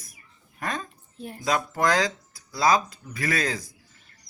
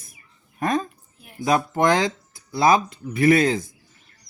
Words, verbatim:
হ্যাঁ, the poet loved village.